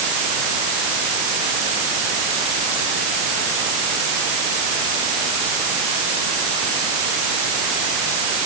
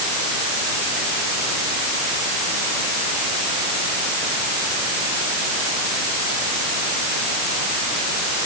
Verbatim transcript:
(no speech)